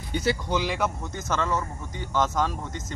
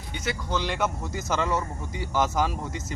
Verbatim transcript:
इसे खोलने का बहुत ही सरल और बहुत ही आसान, बहुत ही